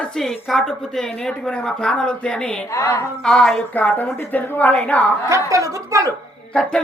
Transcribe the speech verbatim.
కాటొప్పితే నేటికి మా ప్రాణాలు వస్తాయని ఆ యొక్క అటువంటి తెలుగు వాళ్ళైనా కట్టెలు గుత్పలు కట్టెలు